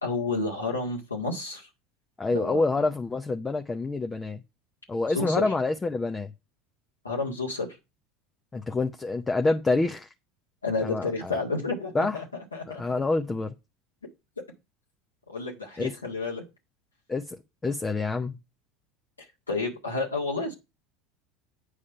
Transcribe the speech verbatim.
اول هرم في مصر. ايوه، اول آه، هرم في مصر اتبنى كان مين اللي بناه؟ هو اسم الهرم زوسر. على اسم اللي بناه. هرم زوسر. انت كنت انت اداب تاريخ. انا ده التاريخ أنا- فعلا. صح. انا قلت برضه. اقول لك دحيح، اسال خلي بالك. اسال اسال يا عم. طيب ه... أه والله